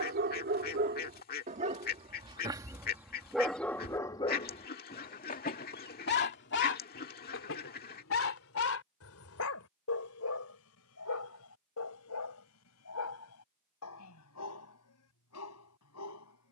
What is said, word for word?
(no speech)